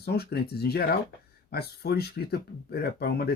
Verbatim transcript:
são os crentes em geral, mas foram escritas para uma